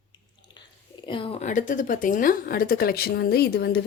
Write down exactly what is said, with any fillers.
அடுத்தது பார்த்திங்கன்னா அடுத்த கலெக்ஷன் வந்து இது வந்து